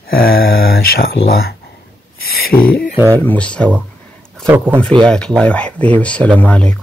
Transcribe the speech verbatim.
آه إن شاء الله في المستوى. أترككم في رعاية الله وحفظه، والسلام عليكم.